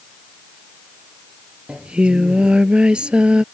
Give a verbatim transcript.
You are my sun.